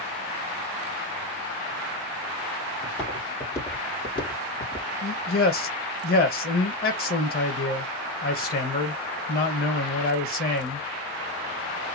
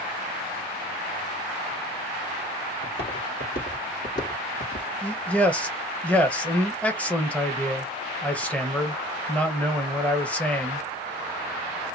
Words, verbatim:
Yes, yes, an excellent idea, I stammered, not knowing what I was saying.